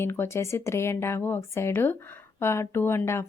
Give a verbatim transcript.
దీనికి వచ్చేసి three and half ఒక సైడు టూ అండ్ హాఫ్